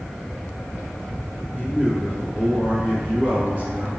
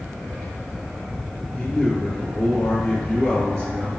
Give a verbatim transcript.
He knew that the whole army of Buell was enough